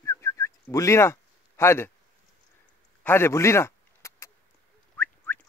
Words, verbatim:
بولينا هذا هذا بولينا